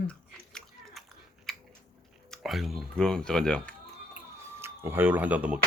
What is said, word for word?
아유, 그럼 제가 이제 화요일 한 잔 더 먹.